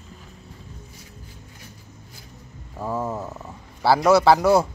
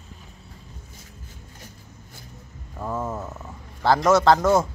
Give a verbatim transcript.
อ๋อปั่นด้วยปั่นด้วย